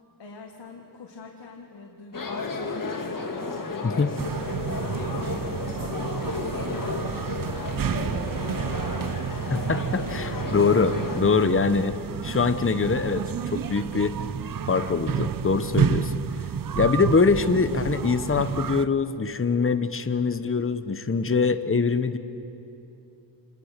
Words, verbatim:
Eğer sen koşarken e, Doğru, doğru. Yani şu ankine göre evet çok büyük bir fark olurdu. Doğru söylüyorsun. Ya bir de böyle şimdi hani insan aklı diyoruz, düşünme biçimimiz diyoruz, düşünce evrimi